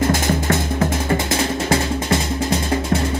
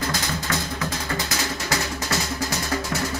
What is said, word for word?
(no speech)